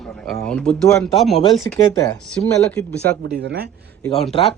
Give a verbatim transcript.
ಅವ್ನು ಬುದ್ಧಿವಂತ, mobile ಸಿಕ್ಕೈತೆ, sim ಎಲ್ಲ ಕಿತ್ತು ಬಿಸಾಕ್ಬಿಟ್ಟಿದ್ದಾನೆ. ಈಗ ಅವ್ನು ಟ್ರ್ಯಾಕ್